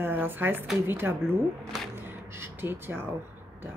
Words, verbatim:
Das heißt Revita Blue, steht ja auch da.